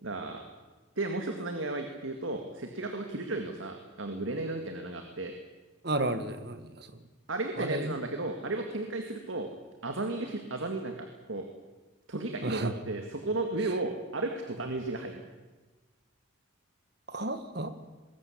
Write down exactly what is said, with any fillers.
だでもう一つ何がやばいっていうと、設置型とキルジョイのさ、あの売れないみたいなのがあって、あるあるだよ、あれみたいなやつなんだけど、あれを展開すると、あざみが、あざみなんかこう、トゲが広がって、そこの上を歩くとダメージが入る。ああ